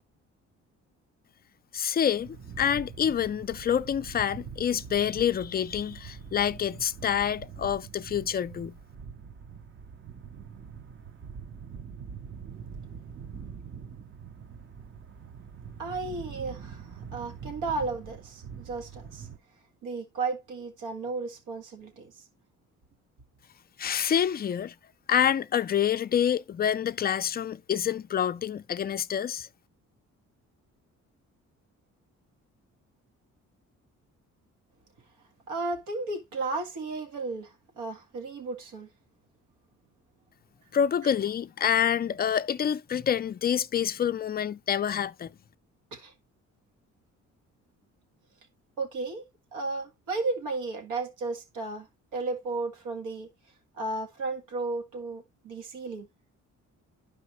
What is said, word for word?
Same, and even the floating fan is barely rotating like it's tired of the future too. I uh, can allow this, just us. The quiet teach and no responsibilities. Same here, and a rare day when the classroom isn't plotting against us. I think the class A I will uh, reboot soon. Probably, and uh, it'll pretend this peaceful moment never happened. Okay, uh, why did my desk just uh, teleport from the uh, front row to the ceiling?